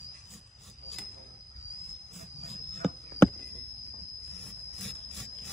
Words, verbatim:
(no speech)